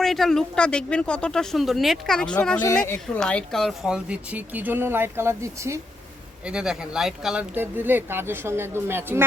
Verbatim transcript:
এটা লুকটা দেখবেন কতটা সুন্দর নেট কালেকশন আসলে একটু লাইট কালার ফল দিচ্ছি কি জন্য লাইট কালার দিচ্ছি এই যে দেখেন লাইট কালার দিলে কাজের সঙ্গে একদম ম্যাচিং